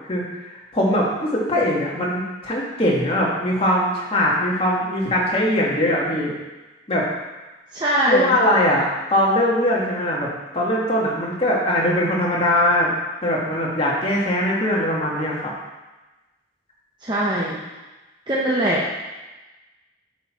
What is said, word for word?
คือผมแบบรู้สึกพระเอกเนี่ยมันทั้งเก่งแล้วแบบมีความฉลาดมีความมีการใช้เหลี่ยมเยอะอะพี่แบบใช่เรียกว่าอะไรอ่ะตอนเริ่มเรื่องใช่ไหมแบบตอนเริ่มต้นอ่ะมันก็แบบอาจจะเป็นคนธรรมดาแต่แบบมันแบบอยากแก้แค้นให้เพื่อนประมาณเนี้ยครับใช่ก็นั่นแหละ